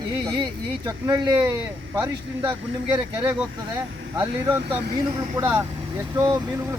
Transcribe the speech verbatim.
ಈ ಈ ಈ ಚೊಕ್ಕನಹಳ್ಳಿ ಫಾರೆಸ್ಟಿಂದ ಗುಂಡಿಮಗೆರೆ ಕೆರೆಗೆ ಹೋಗ್ತದೆ. ಅಲ್ಲಿರೋಂಥ ಮೀನುಗಳು ಕೂಡ ಎಷ್ಟೋ ಮೀನುಗಳು